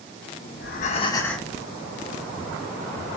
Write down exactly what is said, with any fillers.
(no speech)